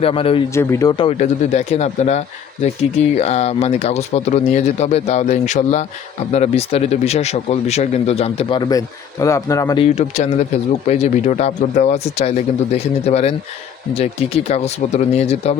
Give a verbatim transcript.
আমার ওই যে ভিডিওটা ওইটা যদি দেখেন আপনারা যে কী কী মানে কাগজপত্র নিয়ে যেতে হবে, তাহলে ইনশাল্লাহ আপনারা বিস্তারিত বিষয় সকল বিষয় কিন্তু জানতে পারবেন। তাহলে আপনারা আমার ইউটিউব চ্যানেলে ফেসবুক পেজে ভিডিওটা আপলোড দেওয়া আছে, চাইলে কিন্তু দেখে নিতে পারেন যে কী কী কাগজপত্র নিয়ে যেতে হবে।